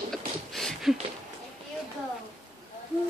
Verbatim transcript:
If you go.